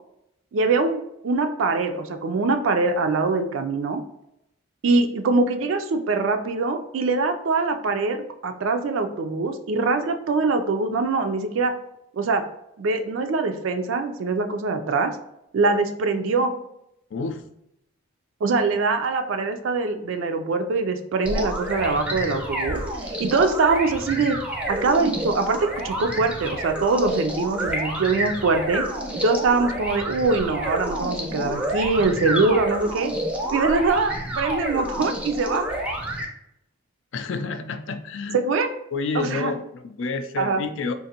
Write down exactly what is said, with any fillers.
y había un una pared, o sea, como una pared al lado del camino, y como que llega súper rápido y le da a toda la pared atrás del autobús y rasga todo el autobús. No, no, no, ni siquiera, o sea, ve, no es la defensa, sino es la cosa de atrás, la desprendió. Uf. O sea, le da a la pared esta del, del aeropuerto y desprende la cosa de abajo del autobús. Y todos estábamos así de, acaba de chocar, aparte que chocó fuerte, o sea, todos lo sentimos, se sintió bien fuerte. Y todos estábamos como de, uy, no, ahora nos vamos a quedar aquí, el seguro, no sé qué. Y de la nada prende el motor y se va. ¿Se fue? Oye, o sea, no, no puede ser, y quedó